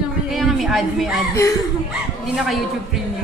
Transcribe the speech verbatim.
Kaya nga may ad, may ad. Hindi naka-YouTube Premium.